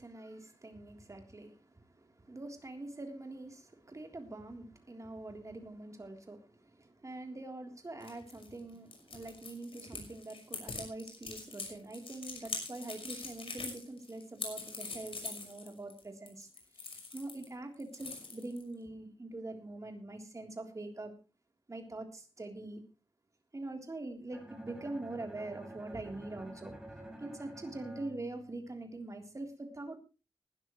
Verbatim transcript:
a nice thing, exactly. Those tiny ceremonies create a warmth in our ordinary moments also, and they also add something like meaning to something that could otherwise feel routine. I think that's why hydration eventually becomes less about the health and more about presence. You know, it act itself bring me into that moment, my sense of wake up, my thoughts steady, and also I like become more aware of what I need also. It's such a gentle way of reconnecting myself without